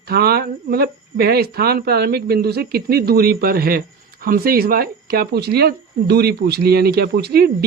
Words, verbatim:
स्थान मतलब वह स्थान प्रारंभिक बिंदु से कितनी दूरी पर है। हमसे इस बार क्या पूछ लिया, दूरी पूछ ली, यानी क्या पूछ ली,